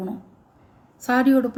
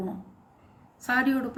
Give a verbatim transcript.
சாரியோட